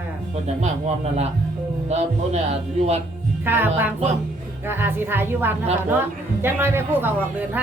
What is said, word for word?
คนอยากมาหอมนั่นล่ะแต่คนเนี่ยอยู่วัดค่ะบางคนก็อาจสิถ่ายอยู่วัดนะคะเนาะจังน้อยแม่ครูก็ออกเดินทาง